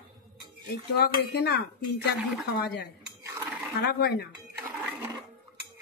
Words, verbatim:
এই টক রেখে না তিন চার দিন খাওয়া যায়, খারাপ হয় না।